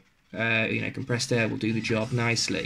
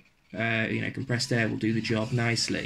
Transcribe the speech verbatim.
uh, you know, compressed air will do the job nicely.